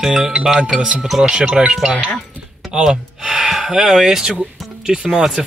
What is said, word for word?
te banke da sam potrošio previše para. Alo, evo Vesiću, čisto malo se